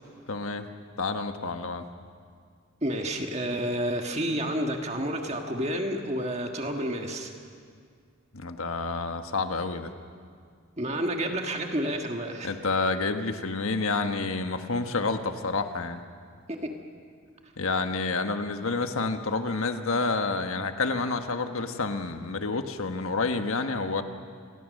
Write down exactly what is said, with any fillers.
تمام، تعالى ندخل على اللي بعده. ماشي. آه في عندك عمورة يعقوبيان وتراب الماس. ده صعب قوي ده. ما انا جايب لك حاجات من الاخر بقى. انت جايب لي فيلمين يعني مفهومش غلطة بصراحة يعني. يعني انا بالنسبة لي مثلا تراب الماس ده، يعني هتكلم عنه عشان برضه لسه م- مريوتش من قريب يعني. هو